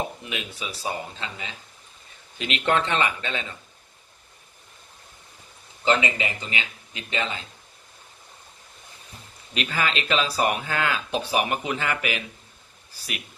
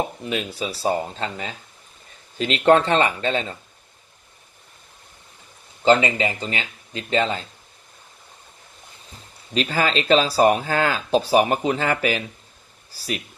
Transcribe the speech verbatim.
หนึ่งส่วนสองทันไหมทีนี้ก้อนข้างหลังได้อะไรหน่อยก้อนแดงๆตรงเนี้ยดิฟได้อะไรดิฟ ห้า x กำลังสอง ห้าตบสองมาคูณห้าเป็นสิบ